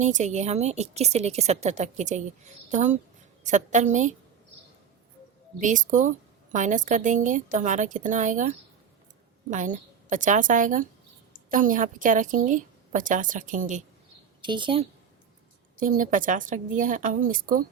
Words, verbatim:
नहीं चाहिए, हमें इक्कीस से लेकर सत्तर तक की चाहिए। तो हम सत्तर में बीस को माइनस कर देंगे तो हमारा कितना आएगा, माइनस पचास आएगा। तो हम यहाँ पे क्या रखेंगे, पचास रखेंगे। ठीक है, तो हमने पचास रख दिया है। अब हम इसको